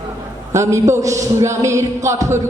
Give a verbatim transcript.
আমি পরশুরামের কঠোর